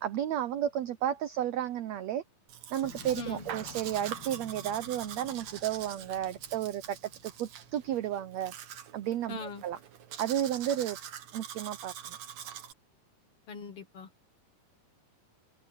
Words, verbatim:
அப்படின்னு அவங்க கொஞ்சம் பார்த்து சொல்றாங்கன்னாலே, நமக்கு தெரியும். ம். ஓ! சரி அடுத்து இவங்க ஏதாவது வந்தா நமக்கு உதவுவாங்க. அடுத்த ஒரு கட்டத்துக்கு கு தூக்கி விடுவாங்க. அப்படின்னு நம்ம ம். இருக்கலாம். அது வந்து ஒரு முக்கியமா பார்க்கணும். கண்டிப்பா.